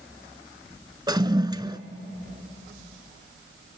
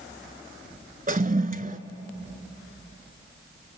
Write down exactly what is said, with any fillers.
(no speech)